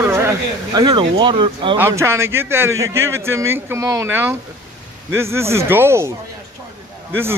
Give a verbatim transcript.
I hear the water. I'm trying to get that. If you give it to me, come on now. This this is gold. This is